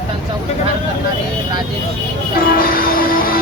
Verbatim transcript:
त्यांचा उद्धार करणारे राजेश